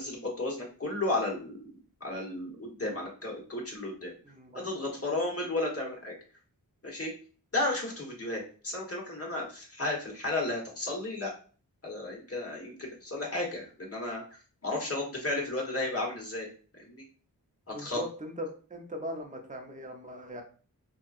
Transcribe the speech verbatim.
تحط وزنك كله على ال... على ال... قدام على الكاوتش اللي قدام، لا تضغط فرامل ولا تعمل حاجه. ماشي، ده شفته فيديوهات، بس انا بكلمك ان انا في الحاله في الحاله اللي هتحصل لي لا، انا يمكن يمكن يحصل لي حاجه، لان انا ما اعرفش رد فعلي في الوقت ده هيبقى عامل ازاي، فاهمني؟ هتخض. انت انت بقى لما تعمل ايه لما يعني